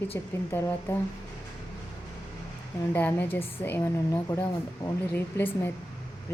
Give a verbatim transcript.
చెప్పిన తర్వాత డ్యామేజెస్ ఏమైనా ఉన్నా కూడా ఓన్లీ రీప్లేస్మెంట్